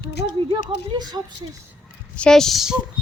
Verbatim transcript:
বাবা video complete, সব শেষ শেষ।